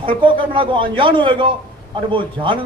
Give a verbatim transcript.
हल्को कर्मणा को अनजान होएगा और वो जान